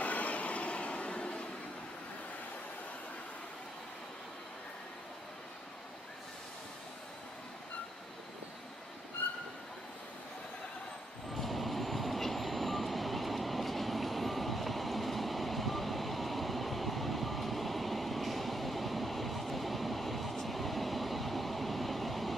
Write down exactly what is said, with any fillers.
(no speech)